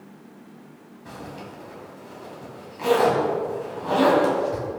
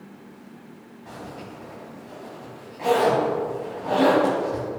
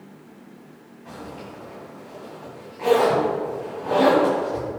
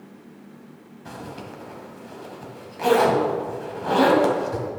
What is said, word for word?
(no speech)